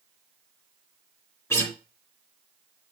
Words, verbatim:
(no speech)